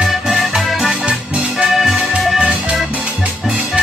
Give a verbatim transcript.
(no speech)